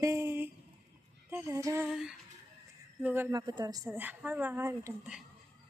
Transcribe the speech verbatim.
Google map ತೋರಿಸ್ತದೆ ಅಲ್ವಾ ಬಿಟ್ಟಂತೆ.